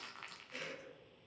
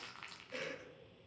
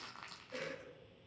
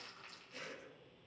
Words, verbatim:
(no speech)